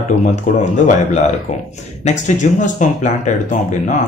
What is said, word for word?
Two month கூட வந்து வயபிளா இருக்கும். நெக்ஸ்ட் ஜிம்னோஸ்பெர்ம் பிளான்ட் எடுத்தோம் அப்படின்னா